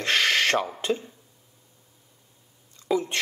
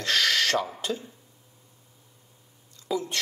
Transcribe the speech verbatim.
schaute und